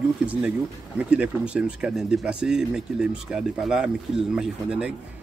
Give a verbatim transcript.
qui dit nèg yo mais qui les muscadins déplacés mais qui les muscadins pas là mais qui mange fond de nèg